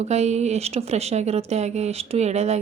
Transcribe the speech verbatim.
ಕಾಯಿ ಎಷ್ಟು ಫ್ರೆಶ್ ಆಗಿರುತ್ತೆ ಹಾಗೆ ಎಷ್ಟು ಎಳೆದಾಗಿ